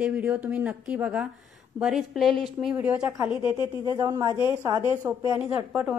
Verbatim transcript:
ते व्हिडिओ तुम्ही नक्की बघा। बरीच प्लेलिस्ट मी व्हिडिओच्या खाली देते, तिथे जाऊन माझे साधे सोपे आणि झटपट